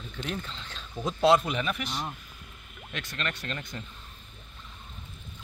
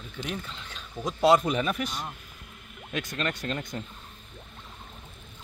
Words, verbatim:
Green colour बहुत powerful है ना फिश। एक सेकंड एक सेकंड एक सेकंड